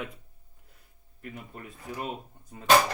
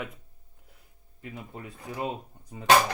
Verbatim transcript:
Пінополістирол з металу.